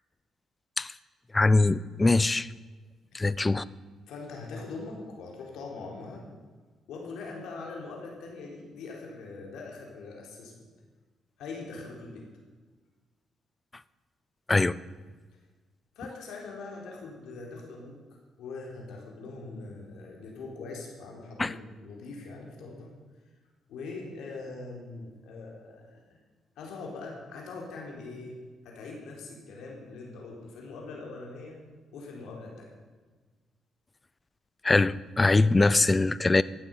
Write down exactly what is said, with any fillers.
يعني ماشي، اللي تشوفه. فأنت هتاخد أمك وهتروح تقعد مع أمها، وبناءً بقى على المقابلة التانية دي، دي آخر ده آخر assessment هيدخّلوك البيت. أيوه. فأنت ساعتها بقى هتاخد هتاخد أبوك وهتاخد لهم جاتوه كويس معمول حضانة نضيف يعني في طنطا، و آمم آآ هتقعد بقى هتقعد تعمل إيه، هتعيد نفس الكلام اللي أنت قُلته في المقابلة الأولانية وفي المقابلة التانية. حلو، أعيد نفس الكلام.